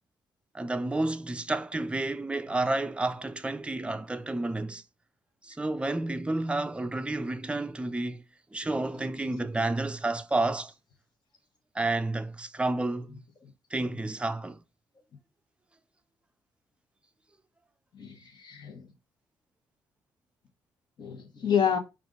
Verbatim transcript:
and the most destructive wave may arrive after twenty or thirty minutes. So, when people have already returned to the shore thinking the danger has passed and the scramble thing has happened. Yeah.